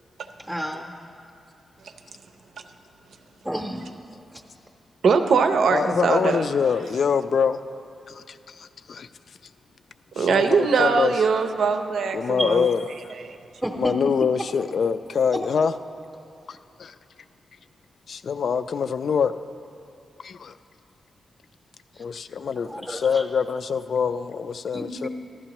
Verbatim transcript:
Um, what part or soda? What is yo, yo, bro? Yeah, you know you don't supposed to ask my, uh, my new little shit, uh, Kai, huh? Shit, I'm uh, coming from Newark. Well, shit, I'm gonna sad grabbing herself off. What's that in the truck?